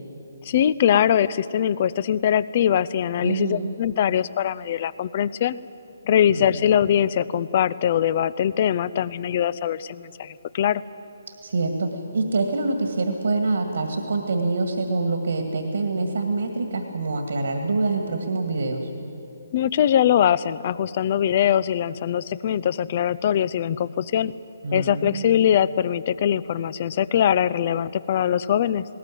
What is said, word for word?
Sí, claro, existen encuestas interactivas y análisis de Ujú. comentarios para medir la comprensión. Revisar si la audiencia comparte o debate el tema también ayuda a saber si el mensaje fue claro. Cierto. ¿Y crees que los noticieros pueden adaptar su contenido según lo que detecten en esas métricas, como aclarar dudas en próximos videos? Muchos ya lo hacen, ajustando videos y lanzando segmentos aclaratorios si ven confusión. Esa Mm. flexibilidad permite que la información sea clara y relevante para los jóvenes.